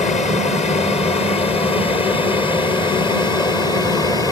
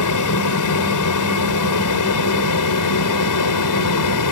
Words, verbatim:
(no speech)